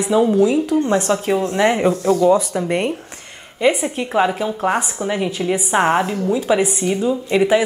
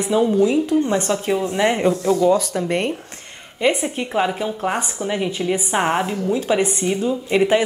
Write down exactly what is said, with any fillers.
não muito, mas só que eu, né, eu, eu gosto também. Esse aqui, claro, que é um clássico, né, gente? Elias Saab, muito parecido. Ele tá